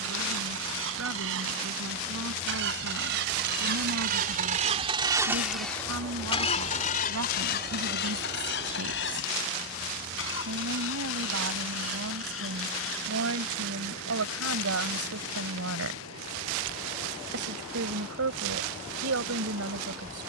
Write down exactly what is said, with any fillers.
struggling with my small sorry child, imaginatively, sees with a common waterfall rushing into the beast's shapes. Sailing merrily by in his long swing, moored to Olakanda on the swift running water. As such proving appropriate, he opened another book of